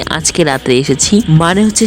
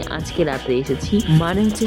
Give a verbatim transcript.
আজকে রাত্রে এসেছি, মানে হচ্ছে